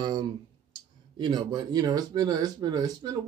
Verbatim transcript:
Um, you know, but you know, it's been a, it's been a, it's been a